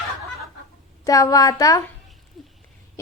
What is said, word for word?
తర్వాత